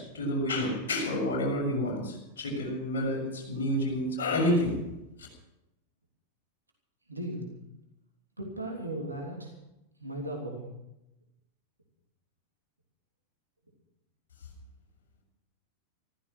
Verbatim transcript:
to the wheel or whatever he wants. Chicken, millets, new jeans, anything. Deal. Prepare your wallet, Maida boy.